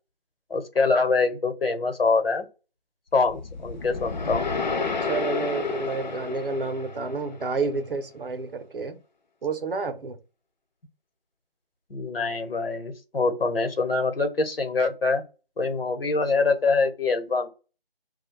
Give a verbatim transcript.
उसके अलावा एक दो फेमस और हैं सॉन्ग्स, उनके सुनता हूँ। अच्छा, मैंने मैं गाने का नाम बता रहा हूँ, डाई विथ ए स्माइल करके, वो सुना है आपने? नहीं भाई, वो तो नहीं सुना है। मतलब किस सिंगर का है? कोई मूवी वगैरह का है कि एल्बम?